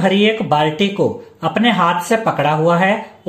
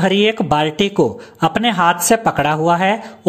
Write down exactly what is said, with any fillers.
हरी एक बाल्टी को अपने हाथ से पकड़ा हुआ है